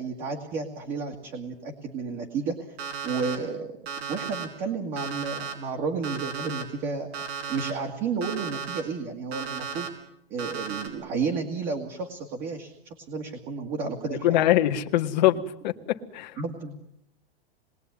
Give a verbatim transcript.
يتعاد فيها التحليل علشان نتأكد من النتيجة، و... واحنا بنتكلم مع ال... مع الراجل اللي بياخد النتيجة مش عارفين نقول له النتيجة ايه. يعني هو المفروض العينة دي لو شخص طبيعي الشخص ده مش هيكون موجود على قدر يكون عايش بالظبط.